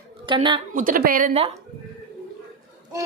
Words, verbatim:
കണ്ണ മുത്തയുടെ പേരെന്താ?